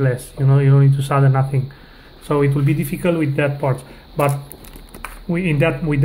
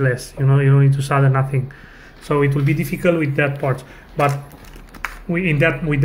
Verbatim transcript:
less, you know, you don't need to solder nothing, so it will be difficult with that part. But we in that with